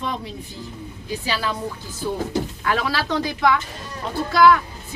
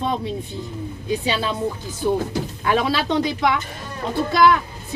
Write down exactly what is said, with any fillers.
forme une vie. Et c'est un amour qui sauve. Alors n'attendez pas. En tout cas,